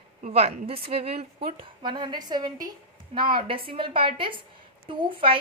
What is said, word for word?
one. This way we will put one hundred seventy. Now decimal part is two five